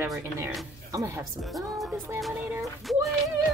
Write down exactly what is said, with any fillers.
whatever in there. I'm gonna have some fun with this laminator. Boy.